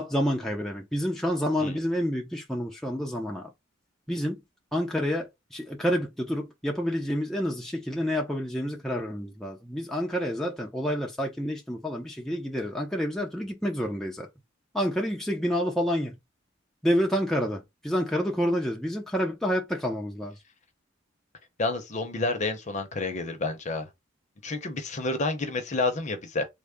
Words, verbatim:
zaman kaybı demek. Bizim şu an zamanı, bizim en büyük düşmanımız şu anda zaman abi. Bizim Ankara'ya, Karabük'te durup yapabileceğimiz en hızlı şekilde ne yapabileceğimizi karar vermemiz lazım. Biz Ankara'ya zaten olaylar sakinleşti mi falan bir şekilde gideriz. Ankara'ya biz her türlü gitmek zorundayız zaten. Ankara yüksek binalı falan yer. Devlet Ankara'da. Biz Ankara'da korunacağız. Bizim Karabük'te hayatta kalmamız lazım. Yalnız zombiler de en son Ankara'ya gelir bence ha. Çünkü bir sınırdan girmesi lazım ya bize.